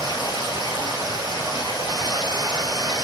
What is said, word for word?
(no speech)